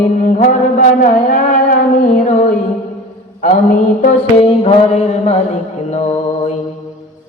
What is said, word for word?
ঘর বানায়া আমি রই, আমি তো সেই ঘরের মালিক নই।